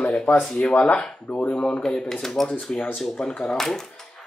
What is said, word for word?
मेरे पास ये वाला डोरेमोन का ये पेंसिल बॉक्स, इसको यहाँ से ओपन करा हूँ